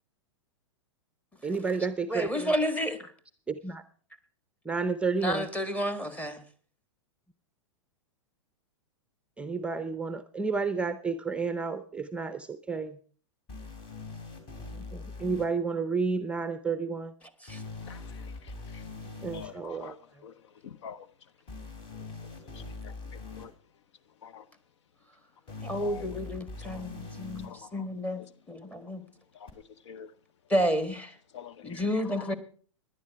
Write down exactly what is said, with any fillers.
Anybody got their Wait, which one is it? It's not nine and thirty-one. Nine and thirty-one. Okay. Anybody wanna? Anybody got their Quran out? If not, it's okay. Anybody want to read nine and thirty-one? Inshallah. Oh, they, Jews and Christians.